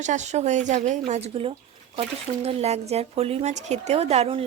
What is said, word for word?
চারশো হয়ে যাবে মাছগুলো। কত সুন্দর লাগছে, আর ফলুই মাছ খেতেও দারুণ।